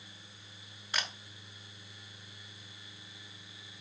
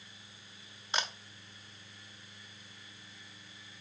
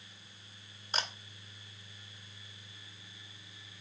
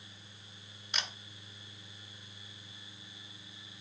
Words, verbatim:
(no speech)